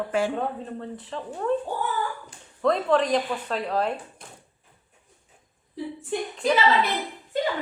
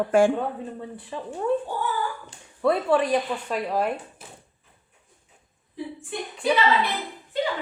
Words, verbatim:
Open. Grabe naman siya. Uy! Oo! Hoy, poriya po sa'yo, ay. Sila ba din? Sila